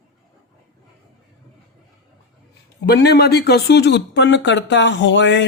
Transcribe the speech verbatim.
બંનેમાંથી કશું જ ઉત્પન્ન કરતા હોય